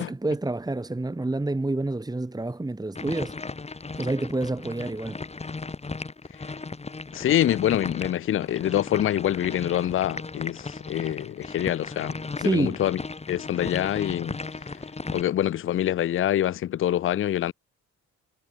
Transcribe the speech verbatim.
puedes trabajar, o sea, en, en Holanda hay muy buenas opciones de trabajo mientras estudias, pues ahí te puedes apoyar igual. Sí, me- bueno, me, me imagino. Eh, De todas formas, igual vivir en Holanda es, eh, es genial. O sea, yo tengo Sí, muchos amigos que son de allá y, o que, bueno, que su familia es de allá y van siempre todos los años y Holanda